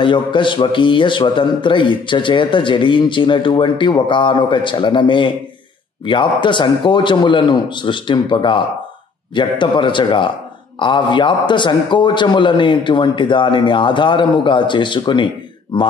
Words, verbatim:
యొక్క స్వకీయ స్వతంత్ర ఇచ్ఛచేత జడించినటువంటి ఒకానొక చలనమే వ్యాప్త సంకోచములను సృష్టింపగా వ్యక్తపరచగా ఆ వ్యాప్త సంకోచములనేటువంటి దానిని ఆధారముగా చేసుకుని